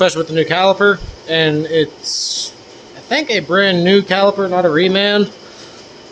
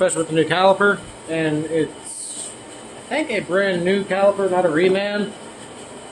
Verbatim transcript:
especially with the new caliper. And it's, I think, a brand new caliper, not a reman.